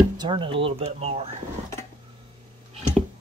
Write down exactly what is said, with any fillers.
turn it a little bit more.